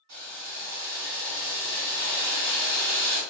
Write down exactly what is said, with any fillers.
(no speech)